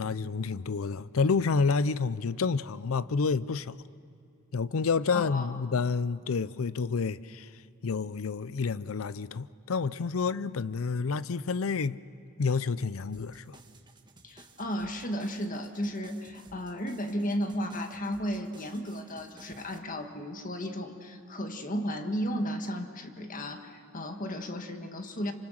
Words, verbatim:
垃圾桶挺多的，但路上的垃圾桶就正常吧，不多也不少。然后公交站一哦，般对会都会有有一两个垃圾桶，但我听说日本的垃圾分类要求挺严格，是吧？嗯，是的，是的，就是呃，日本这边的话，它会严格的就是按照，比如说一种可循环利用的，像纸呀，呃，或者说是那个塑料。